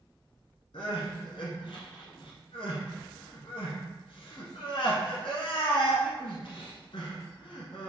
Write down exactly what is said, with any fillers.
(no speech)